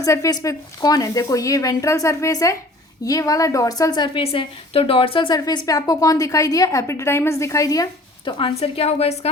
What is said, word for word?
Surface पे कौन है, देखो ये वेंट्रल सरफेस है, ये वाला डॉर्सल सरफेस है। तो डॉर्सल सरफेस पे आपको कौन दिखाई दिया, एपिडिडाइमस दिखाई दिया। तो आंसर क्या होगा इसका,